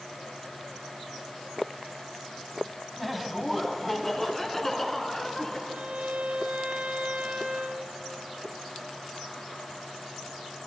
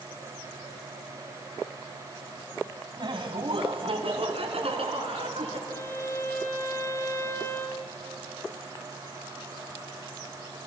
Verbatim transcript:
(no speech)